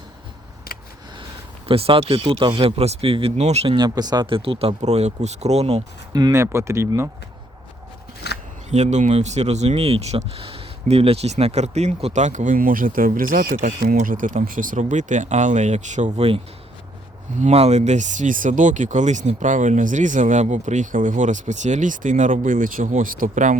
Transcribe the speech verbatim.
Писати тут вже про співвідношення, писати тут про якусь крону не потрібно. Я думаю, всі розуміють, що дивлячись на картинку, так, ви можете обрізати, так, ви можете там щось робити, але якщо ви мали десь свій садок і колись неправильно зрізали, або приїхали горе-спеціалісти і наробили чогось, то прямо